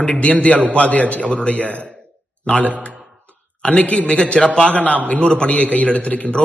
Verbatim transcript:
பண்டிட் தீன்தயாள் உபாத்யாயஜி அவருடைய நாளுக்கு அன்னைக்கு மிகச் சிறப்பாக நாம் இன்னொரு பணியை கையில் எடுத்திருக்கின்றோம்.